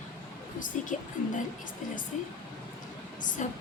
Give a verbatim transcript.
उसी के अंदर इस तरह से सब